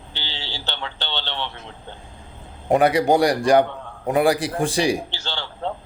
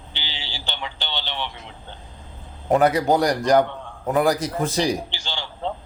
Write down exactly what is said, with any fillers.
ওনাকে বলেন যে ওনারা কি খুশি?